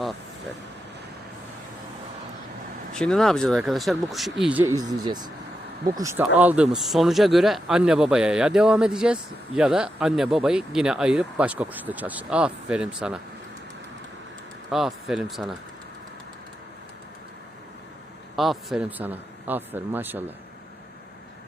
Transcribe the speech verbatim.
Aferin. Şimdi ne yapacağız arkadaşlar? Bu kuşu iyice izleyeceğiz. Bu kuşta aldığımız sonuca göre anne babaya ya devam edeceğiz ya da anne babayı yine ayırıp başka kuşta çalışacağız. Aferin sana. Aferin sana. Aferin sana. Aferin maşallah.